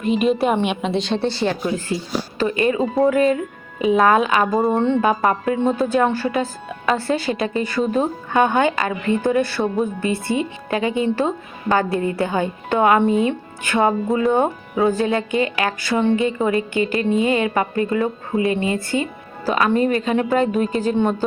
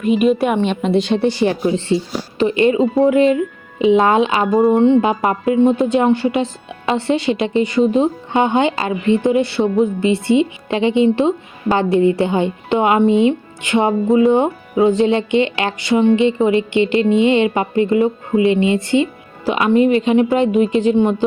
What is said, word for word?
ভিডিওতে আমি আপনাদের সাথে শেয়ার করেছি। তো এর উপরের লাল আবরণ বা পাপড়ির মতো যে অংশটা আছে সেটাকে শুধু খাওয়া হয়, আর ভিতরে সবুজ বিচিটাকে কিন্তু বাদ দিয়ে দিতে হয়। তো আমি সবগুলো রোজেলাকে একসঙ্গে করে কেটে নিয়ে এর পাপড়িগুলো খুলে নিয়েছি। তো আমি এখানে প্রায় দুই কেজির মতো